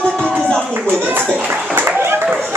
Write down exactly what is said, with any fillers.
Because I'm with it.